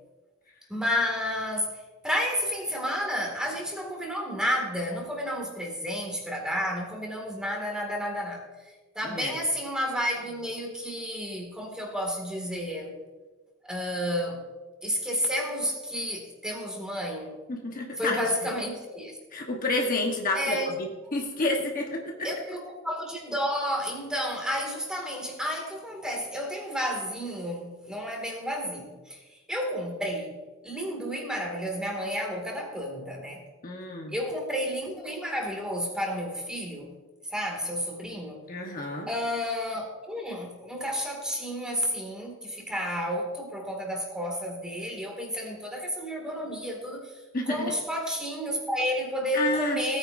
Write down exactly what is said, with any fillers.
Mas para esse fim de semana, a gente não combinou nada, não combinamos presente para dar, não combinamos nada, nada, nada, nada. Tá bem Hum. assim uma vibe meio que, como que eu posso dizer? Hã, esquecemos que temos mãe. Foi Ah, sim. basicamente isso. O presente da É, pobre. Esqueceu. eu fico com um pouco de dó. Então, aí justamente, aí o que acontece? Eu tenho um vasinho, não é bem um vasinho. Eu comprei lindo e maravilhoso, minha mãe é a louca da planta, né? Eu Hum. comprei lindo e maravilhoso para o meu filho, sabe, seu sobrinho, Aham. hã, um um caixotinho, assim, que fica alto por conta das costas dele, eu pensando em toda a questão de ergonomia, tudo, com uns potinhos para ele poder Ah. comer